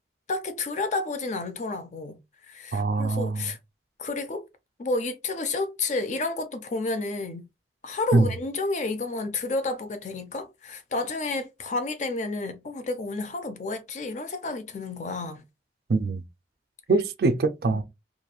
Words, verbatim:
딱히 들여다보진 않더라고. 그래서, 아, 그리고 뭐 유튜브 쇼츠 이런 것도 보면은 하루 음, 왼종일 이것만 들여다보게 되니까 나중에 밤이 되면은 어, 내가 오늘 하루 뭐 했지? 이런 생각이 드는 거야. 음. 그럴 수도 있겠다.